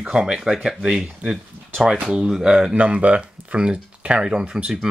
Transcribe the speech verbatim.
comic. They kept the, the title uh, number from the carried on from Superman